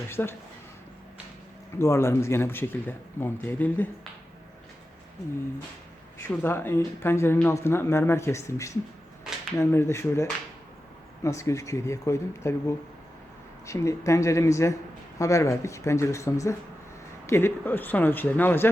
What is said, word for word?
Arkadaşlar duvarlarımız gene bu şekilde monte edildi. Şurada pencerenin altına mermer kestirmiştim. Mermeri de şöyle nasıl gözüküyor diye koydum. Tabii bu şimdi penceremize haber verdik, pencere ustamıza. Gelip son ölçülerini alacak.